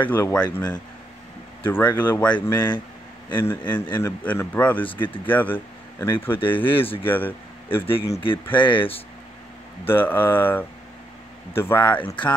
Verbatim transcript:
regular white men. The regular white men and and and the, and the brothers get together and they put their heads together if they can get past the uh, divide and conquer.